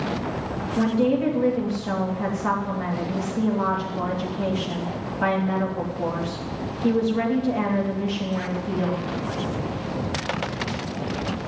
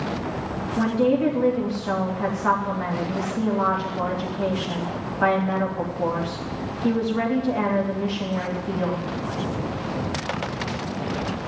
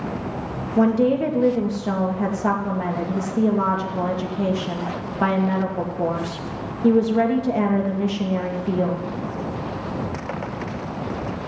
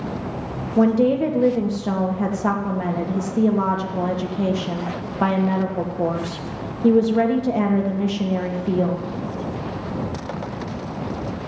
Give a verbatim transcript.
When David Livingstone had supplemented his theological education by a medical course, he was ready to enter the missionary field.